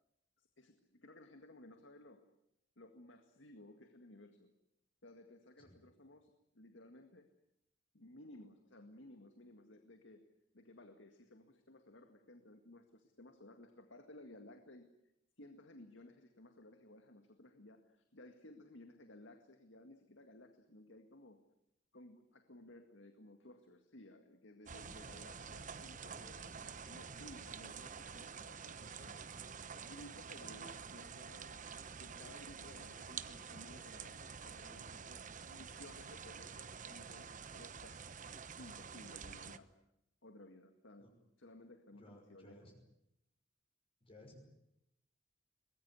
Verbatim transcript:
es- creo que la gente como que no sabe lo, lo masivo que es el universo. O sea, de pensar que nosotros somos literalmente mínimos, o sea, mínimos, mínimos, de, de que, de que, vale, ok, sí, somos un sistema solar, pero es que entre nuestro sistema solar, nuestra parte de la Vía Láctea, hay cientos de millones de sistemas solares iguales a nosotros y ya, ya hay cientos de millones de galaxias y ya ni siquiera galaxias, sino que hay como, como, como, eh, como clusters, sí, eh, que de, de, de galaxias como, como, como, como, como, como, como, y cada grupo es infinito, entonces millones de cosas distintas, es, es imposible imaginar otra vida, o sea, No, solamente que estamos yo, yo a demasiado lejos. veces, ya ves,